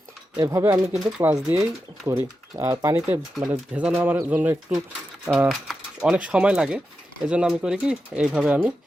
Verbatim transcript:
এভাবে আমি কিন্তু প্লাস দিয়েই করি। আর পানিতে মানে ভেজানো আমার জন্য একটু অনেক সময় লাগে, এজন্য আমি করি কি এইভাবে আমি